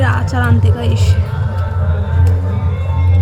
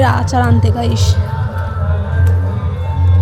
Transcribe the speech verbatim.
আচার আনতে গাইস।